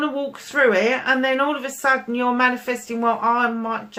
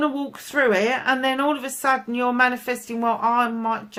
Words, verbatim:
walk through it, and then all of a sudden you're manifesting, well, I might